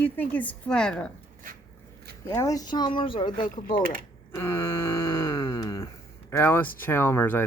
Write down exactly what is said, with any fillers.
you think is flatter? The Allis Chalmers or the Kubota? Mm, Allis Chalmers, I